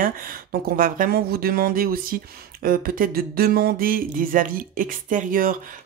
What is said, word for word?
Donc on va vraiment vous demander aussi euh, peut-être de demander des avis extérieurs